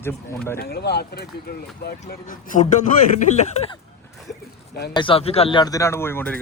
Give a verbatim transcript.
ഫുഡൊന്നും വരുന്നില്ല. സഫി കല്യാണത്തിനാണ് പോയിക്കൊണ്ടിരിക്കുന്നത്.